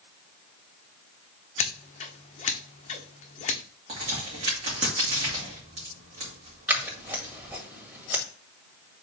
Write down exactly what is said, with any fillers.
(no speech)